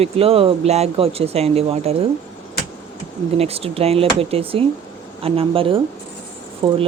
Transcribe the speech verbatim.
వీక్లో బ్లాక్గా వచ్చేసాయండి వాటరు. ఇంక నెక్స్ట్ డ్రైన్లో పెట్టేసి ఆ నంబరు ఫోర్లో